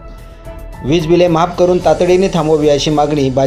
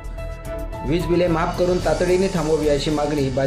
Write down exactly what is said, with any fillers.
वीज बिले माफ करून तातडीने थांबवावी अशी मागणी